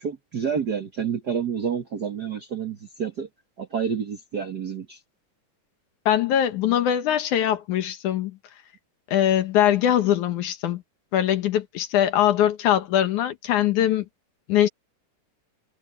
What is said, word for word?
çok güzeldi yani. Kendi paramı o zaman kazanmaya başlamanın hissiyatı apayrı bir histi yani bizim için. Ben de buna benzer şey yapmıştım. Ee, dergi hazırlamıştım. Böyle gidip işte A dört kağıtlarına kendim ne